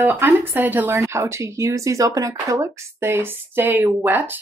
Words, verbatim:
So I'm excited to learn how to use these open acrylics. They stay wet